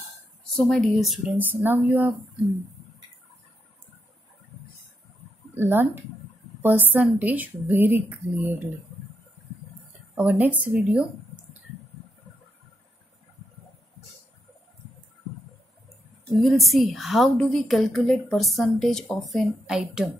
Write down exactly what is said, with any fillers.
So my dear students, now you have mm, learnt percentage very clearly. Our next video we will see how do we calculate percentage of an item.